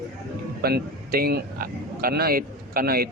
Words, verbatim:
penting karena it, karena itu